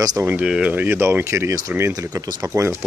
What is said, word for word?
Asta unde ei dau în chirie instrumentele, că tu spokojно